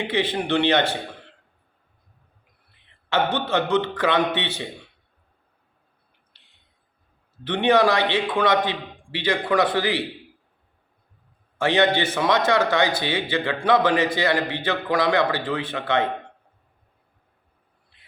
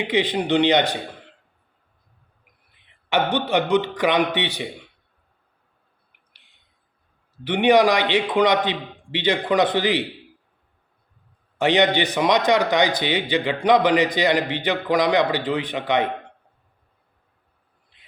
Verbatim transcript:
Communication દુનિયા છે, અદ્ભુત અદ્ભુત ક્રાંતિ છે. દુનિયાના એક ખૂણાથી બીજા ખૂણા સુધી અહીંયા જે સમાચાર થાય છે, જે ઘટના બને છે અને બીજા ખૂણામાં આપણે જોઈ શકાય.